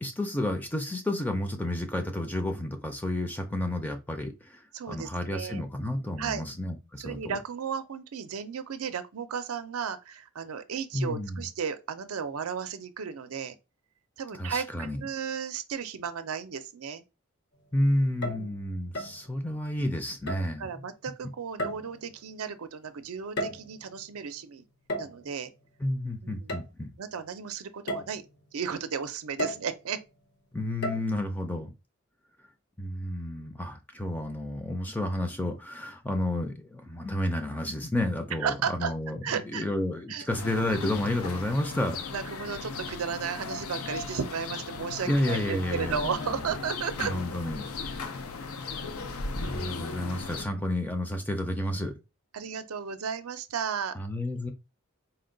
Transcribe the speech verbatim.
一つが一つ一つがもうちょっと短い、例えばじゅうごふんとかそういう尺なので、やっぱり、あの、そうです入りやすいね。のかなとは思いはい。ますね、それにそれだと。落語はほんとに全力で落語家さんが、あの、英う知を尽くしん。てあなたを笑わせに来るので、多分退確かに。屈してる暇がないんですね。うーん、それはいいですね。だから全くこう能動的になることなく、受動的に楽しめる趣味なので、うん、ふんふんふうん、んふん。あなたは何もすることはないっていうことでお勧めですね。うーん、なるほど。うーん、あ、今日はあの、面白い話を、あの、ま、ためになる話ですね。あと、あの、いろいろ聞かせていただいてどうもありがとうございました。落語のちょっとくだらない話ばっかりしてしまいまして申し訳いやいやいないんですやいやいや。けれども。いや、ほんとに。ありがとうございました。参考に、あの、さしていただきます。ありがとうございました。はい、ず